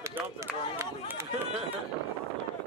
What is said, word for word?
The dump, the